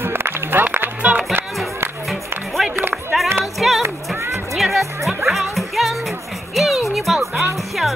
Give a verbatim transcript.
Мой друг старался, не расслаблялся и не болтался.